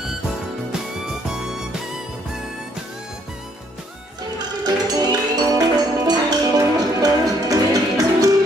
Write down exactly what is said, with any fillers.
(no speech)